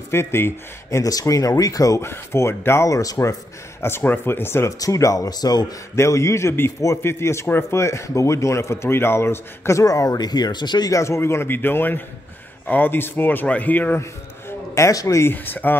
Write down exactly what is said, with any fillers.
fifty, and the screen and recoat for a dollar a square a square foot instead of two dollars. So they will usually be four fifty a square foot, but we're doing it for three dollars because we're already here. So show you guys what we're going to be doing. All these floors right here. Actually, um,